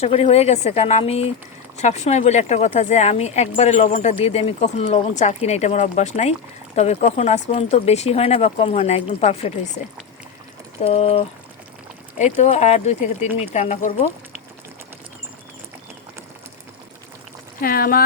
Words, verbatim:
আশা করি হয়ে গেছে, কারণ আমি সবসময় বলি একটা কথা যে আমি একবারে লবণটা দিয়ে দিই, আমি কখনো লবণ চা কিনা, এটা আমার অভ্যাস নাই। তবে কখন আজ পর্যন্ত বেশি হয় না বা কম হয় না, একদম পারফেক্ট হয়েছে। তো এই তো আর দুই থেকে তিন মিনিট রান্না করব। হ্যাঁ আমার